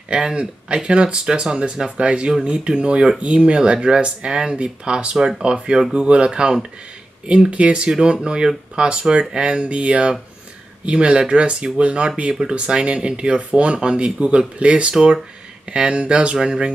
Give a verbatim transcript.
And I cannot stress on this enough, guys. You'll need to know your email address and the password of your Google account. In case you don't know your password and the uh, email address, you will not be able to sign in into your phone on the Google Play Store, and thus rendering